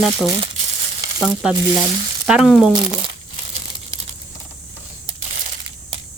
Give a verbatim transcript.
na to, pang pablad. Parang munggo.